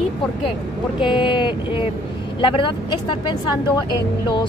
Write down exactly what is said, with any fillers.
¿Y por qué? Porque eh, la verdad, estar pensando en los